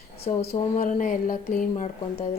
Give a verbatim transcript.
So ಸೋಮವಾರನೇ ಎಲ್ಲ clean ಮಾಡ್ಕೊತಾ ಇದ್ದೀನಿ.